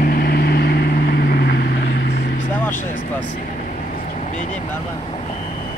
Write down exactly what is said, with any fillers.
İşte başlayız klas. Beyleyim ver lan.